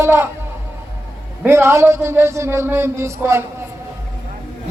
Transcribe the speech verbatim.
మీరు ఆలోచన చేసి నిర్ణయం తీసుకోవాలి.